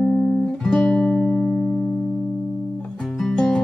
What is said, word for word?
(no speech)